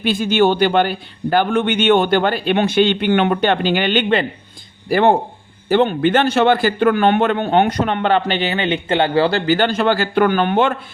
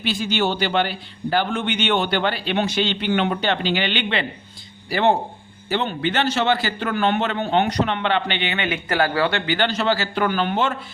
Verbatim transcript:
পিসি দিয়েও হতে পারে, ডাব্লিউবি দিয়েও হতে পারে এবং সেই ইপিং নম্বরটি আপনি এখানে লিখবেন এবং এবং বিধানসভার ক্ষেত্র নম্বর এবং অংশ নাম্বার আপনাকে এখানে লিখতে লাগবে। অতএব বিধানসভা ক্ষেত্র নম্বর